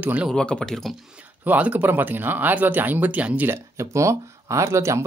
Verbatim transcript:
ஒன்றில் உருவாக்கப்பட்டிருக்கும். ஸோ அதுக்கப்புறம் பார்த்தீங்கன்னா ஆயிரத்தி தொள்ளாயிரத்தி ஐம்பத்தி அஞ்சில் எப்போ ஆயிரத்தி தொள்ளாயிரத்தி ஐம்பத்தி